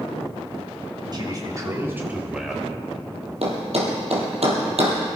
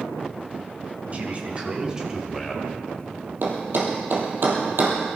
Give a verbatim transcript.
She was betrothed to the man.